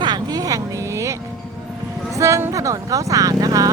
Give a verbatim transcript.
สถานที่แห่งนี้ซึ่งถนนข้าวสารนะคะ